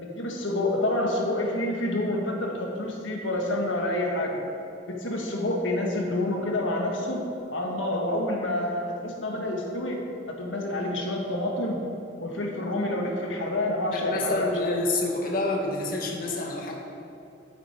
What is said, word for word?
بتجيب السجق، طبعا السجق فيه فيه دهون، فانت بتحطلوش زيت ولا سمنه ولا اي حاجه، بتسيب السجق ينزل دهونه كده مع نفسه على النار، واول ما تحس ان هو بدا يستوي هتقوم نازل عليه بشويه طماطم وفلفل رومي لو ليك في الحراق. يعني مثلا السجق ده ما بيتغسلش مثلا او حاجه؟